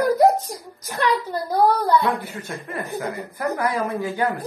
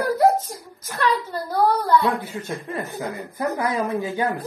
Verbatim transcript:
Burada çıkartma ne olur. Sen dişi çekme ya sen. Sen de ayağıma niye gelmişsin?